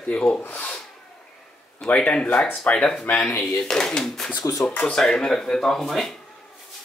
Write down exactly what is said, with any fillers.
देखो white and black spider man है ये। तो इसको सबको साइड में रख देता हूँ मैं।